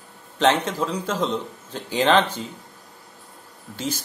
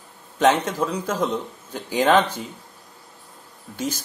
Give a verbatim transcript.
প্ল্যাঙ্ককে ধরে নিতে হলো যে এনার্জি